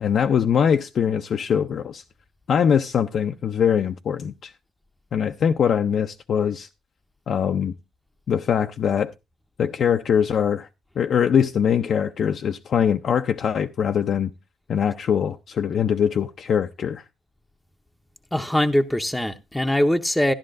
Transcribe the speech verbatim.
And that was my experience with Showgirls. I missed something very important. And I think what I missed was um, the fact that the characters are, or, or at least the main characters, is playing an archetype rather than an actual sort of individual character. A hundred percent. And I would say